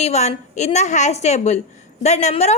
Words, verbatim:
one in the hash table. The number of